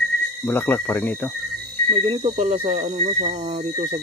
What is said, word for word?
bulaklak pa rin ito. May ganito pala sa ano no sa dito sa